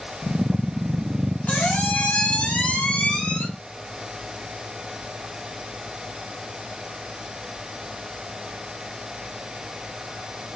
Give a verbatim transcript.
(no speech)